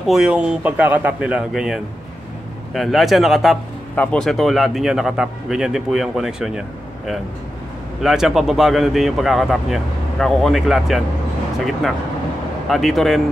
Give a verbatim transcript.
po yung pagkakatap nila, ganyan. Yan, lahat siya nakatap. Tapos ito, lahat din niya nakatap. Ganyan din po yung connection niya. Ayan. Lahat siya pababa, gano'n din yung pagkakatap niya. Kakukonek lahat yan sa gitna. At dito rin